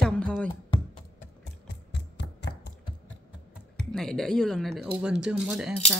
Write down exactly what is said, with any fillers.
trong thôi. Này để vô lần này để oven chứ không có để air fryer.